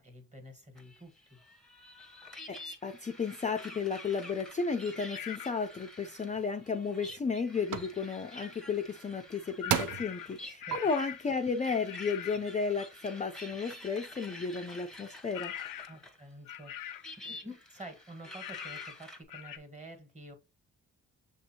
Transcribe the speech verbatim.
e il benessere di tutti. Eh, spazi pensati per la collaborazione aiutano senz'altro il personale anche a muoversi meglio e riducono anche quelle che sono attese per i pazienti, però anche aree verdi e zone relax abbassano lo stress e migliorano l'atmosfera. Appunto. Sai, ho notato che ai reparti con aree verdi o